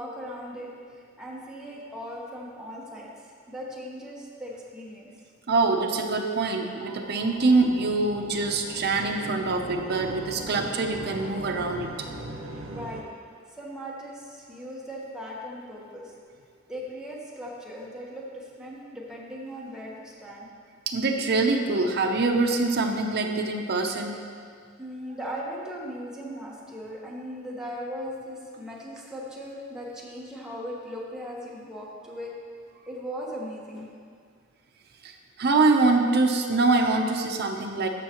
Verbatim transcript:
walk around it, and see it all from all sides. That changes the experience. Oh, that's a good point. With a painting, you just stand in front of it, but with a sculpture, you can move around it. Right. Some artists use that fact on purpose. They create sculptures that look different depending on where you stand. That's really cool. Have you ever seen something like that in person? Mm, I went to a museum last year and there was this metal sculpture that changed how it looked as you walked to it. It was amazing. How I want to s- now I want to see something like